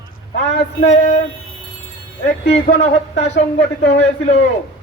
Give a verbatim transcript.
পাঁচ মে একটি গণহত্যা সংগঠিত হয়েছিল।